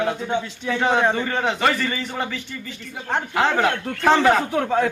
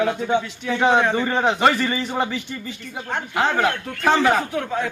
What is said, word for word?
বৃষ্টি এটা দৌড়ে জয় ছিল এই বৃষ্টি বৃষ্টি হ্যাঁ বেটা তুই থাম বেটা